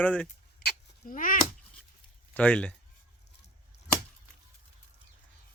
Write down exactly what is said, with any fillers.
જોઈ લે